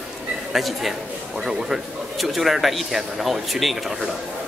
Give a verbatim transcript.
来几天？我说我说就就在这待一天呢，然后我就去另一个城市了。